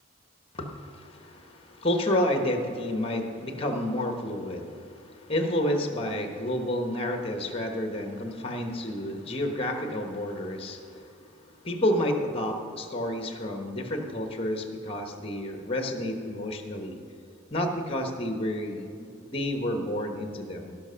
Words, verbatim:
Cultural identity might become more fluid, influenced by global narratives rather than confined to geographical borders. People might adopt stories from different cultures because they resonate emotionally, not because they were they were born into them.